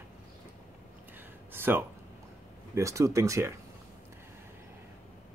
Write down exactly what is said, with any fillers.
So there's two things here.